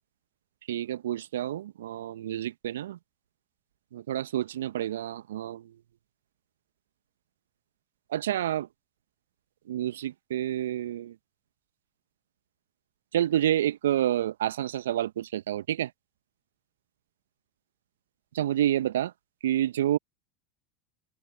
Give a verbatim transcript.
ठीक है, पूछता हूँ म्यूजिक पे ना। थोड़ा सोचना पड़ेगा। अम, अच्छा, म्यूजिक पे। चल तुझे एक अ, आसान सा सवाल पूछ लेता हूँ, ठीक है। अच्छा, मुझे ये बता कि जो